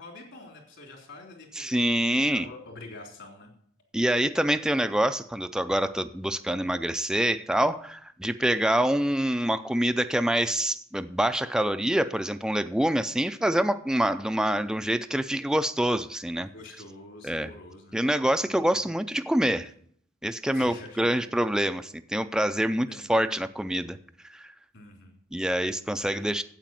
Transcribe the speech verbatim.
hobby bom, né? A pessoa já faz ali por, Sim. por obrigação, né? E aí também tem um negócio, quando eu tô agora tô buscando emagrecer e tal, de pegar um- uma comida que é mais baixa caloria, por exemplo, um legume assim, e fazer uma, uma- de uma- de um jeito que ele fique gostoso, assim, né? Gostoso, É. saboroso, E né? o negócio é que eu gosto muito de comer. Esse que é meu grande problema, assim. Tenho um prazer muito Entendi. forte na comida. Uhum. E aí você consegue deixar